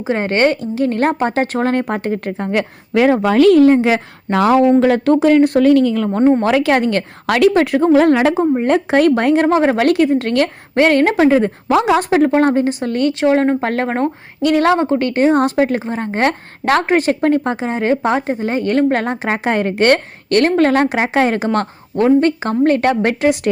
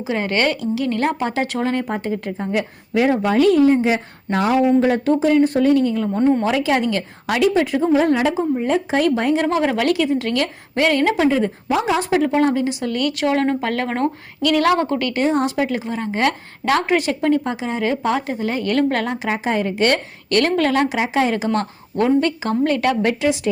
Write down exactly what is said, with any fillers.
தூக்குறாரு. இங்கே நிலா பார்த்தா சோழனை பார்த்துக்கிட்டு இருக்காங்க. வேற வழி இல்லைங்க, நான் உங்களை தூக்குறேன்னு சொல்லி நீங்கள் எங்களை ஒன்றும் முறைக்காதீங்க, அடிபட்டிருக்கு, உங்களால் நடக்க முடியல, கை பயங்கரமாக வேற வலிக்குதுன்றீங்க, வேற என்ன பண்ணுறது, வாங்க ஹாஸ்பிட்டல் போகலாம் அப்படின்னு சொல்லி சோழனும் பல்லவனும் இங்கே நிலாவை கூட்டிகிட்டு ஹாஸ்பிட்டலுக்கு வராங்க. டாக்டர் செக் பண்ணி பார்க்குறாரு. பார்த்ததுல எலும்புலலாம் கிராக் ஆகிருக்கு. எலும்புலலாம் கிராக் ஆகிருக்குமா, ஒன் வீக் கம்ப்ளீட்டாக பெட் ரெஸ்ட்